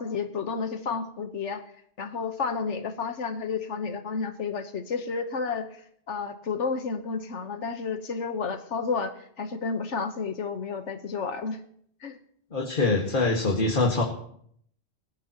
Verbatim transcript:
自己主动的去放蝴蝶，然后放到哪个方向它就朝哪个方向飞过去。其实它的呃主动性更强了，但是其实我的操作还是跟不上，所以就没有再继续玩了。而且在手机上操